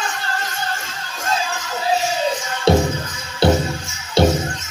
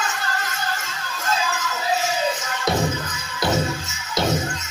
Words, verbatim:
(no speech)